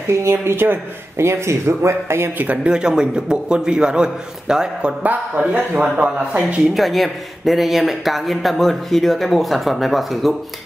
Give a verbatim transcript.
Khi anh em đi chơi, anh em sử dụng ấy, anh em chỉ cần đưa cho mình được bộ quân vị vào thôi. Đấy, còn bát và đĩa thì hoàn toàn là xanh chín cho anh em, nên anh em lại càng yên tâm hơn khi đưa cái bộ sản phẩm này vào sử dụng.